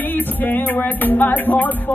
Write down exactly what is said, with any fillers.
Can't work it hard, pause for